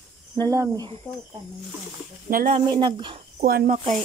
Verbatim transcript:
Nalami. Nalami nagkuan mo kay